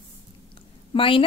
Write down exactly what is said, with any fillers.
minus